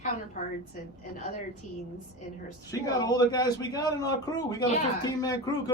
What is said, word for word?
counterparts and, and other teens in her school. She got all the guys we got in our crew. We got yeah. a fifteen man crew.